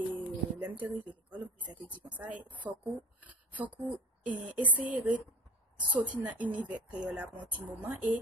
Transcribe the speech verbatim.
et l'aime te arriver l'école, puis ça te dit comme ça, il faut que faut que essayer de sortir dans l'univers créole là pour un petit moment et